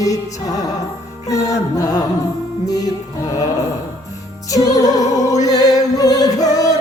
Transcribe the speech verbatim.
찬양합니다. 주의